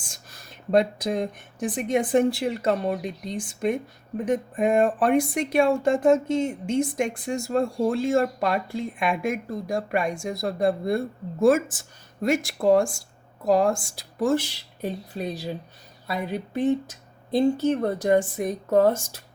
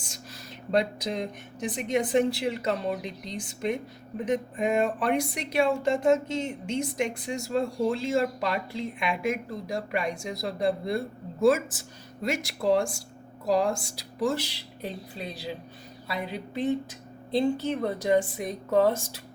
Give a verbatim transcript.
But जैसे कि essential commodities पे, और इससे क्या होता था कि दीज टैक्सेस वर होली और partly added to the prices of the goods which cost cost push inflation. I repeat, इनकी वजह से कॉस्ट